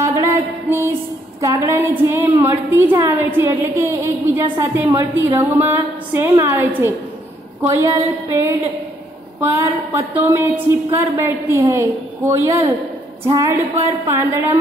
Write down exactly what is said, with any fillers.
કાગડાની કાગડાની જેમ મળતી જ આવે છે, એટલે કે એકબીજા સાથે મળતી રંગમાં સેમ આવે છે। कोयल पेड़ पर पत्तों में छिपकर बैठती है, कोयल झाड़ पर પાંદડા